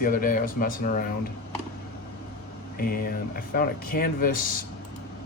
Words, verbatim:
The other day I was messing around and I found a canvas